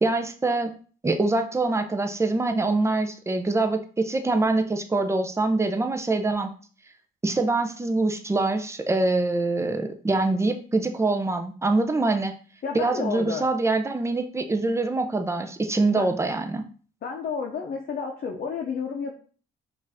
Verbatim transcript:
Ya, işte, eee, uzakta olan arkadaşlarıma, hani, onlar, eee, güzel vakit geçirirken ben de keşke orada olsam derim ama şey demem, işte, bensiz buluştular, eee, yani, deyip gıcık olmam. Anladın mı, hani? Ya, ben de Birazcık orada duygusal bir yerden minik bir üzülürüm o kadar. İçimde o Ben da yani. ben de orada mesela atıyorum oraya bir yorum yap